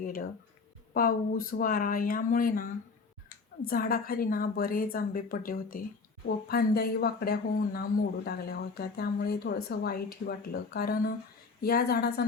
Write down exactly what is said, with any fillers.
गेलं. पाऊस वारा यामुळे ना झाडाखाली ना बरेच आंबे पडले होते व फांद्याही वाकड्या होऊन ना मोडू लागल्या होत्या. त्यामुळे थोडंसं वाईटही वाटलं, कारण या झाडाचा